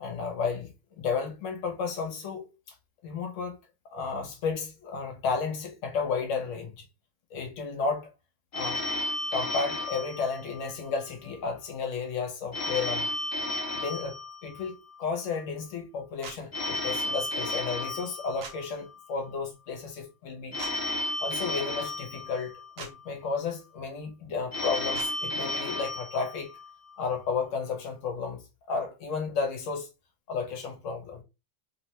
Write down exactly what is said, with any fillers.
And uh, while development purpose also, remote work uh, spreads uh, talents at a wider range. It will not uh, compact every talent in a single city or single areas of where um, then, uh, it will cause a density population in a single space, and a resource allocation for those places is, will be also very much difficult. It may causes many uh, problems. It may be like a traffic or power consumption problems or even the resource allocation problem.